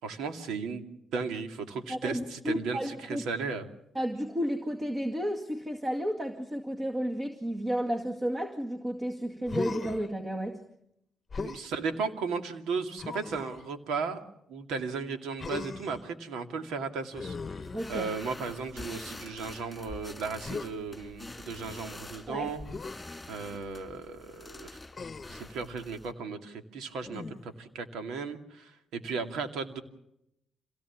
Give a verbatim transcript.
Franchement, c'est une dinguerie. Faut trop que tu T'as testes. Si t'aimes bien le t'as le sucré coup- salé, euh, t'as du coup les côtés des deux, sucré salé, ou t'as plus ce côté relevé qui vient de la sauce tomate ou du côté sucré de- du beurre de cacahuète? ça dépend comment tu le doses. Parce qu'en fait, c'est un repas où t'as les ingrédients de base et tout, mais après, tu vas un peu le faire à ta sauce. Ok. Euh, moi, par exemple, je mets aussi du gingembre, euh, de la racine de, de gingembre Ouais. dedans. Euh, je sais plus après, je mets quoi comme autre épice. Je crois que je mets un peu de paprika quand même. Et puis après, à toi de